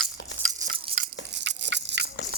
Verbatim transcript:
(no speech)